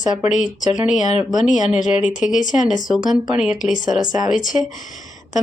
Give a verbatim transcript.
આપણી ચટણી બની અને રેડી થઈ ગઈ છે અને સુગંધ પણ એટલી સરસ આવે છે।